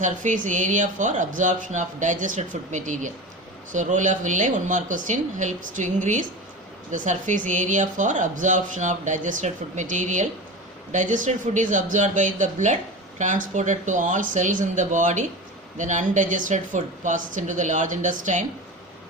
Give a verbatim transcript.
Surface area for absorption of digested food material. So role of villi, one more question, helps to increase the surface area for absorption of digested food material. Digested food is absorbed by the blood, transported to all cells in the body. Then undigested food passes into the large intestine.